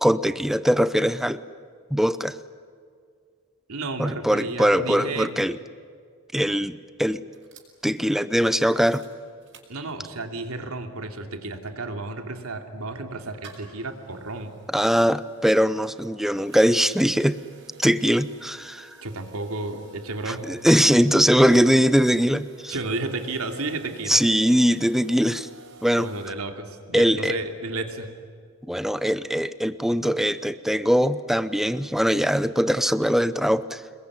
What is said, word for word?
Con tequila te refieres al vodka. No, me Por, por, refería, por, por- porque dije, el, el, el tequila es demasiado caro. no, no, o sea, dije ron, por eso el tequila está caro. Vamos a reemplazar, vamos a reemplazar el tequila por ron. Ah, pero no, sé, yo nunca dije, dije tequila. Yo tampoco eché broma. Entonces, ¿por qué tú dijiste tequila? Yo no dije tequila, sí dije tequila. Sí, dijiste tequila. Bueno, Bueno, de locos. el, No eh, sé, dislexia. bueno, el, el, el punto, eh, te- tengo también, bueno, ya después de resolver lo del trago,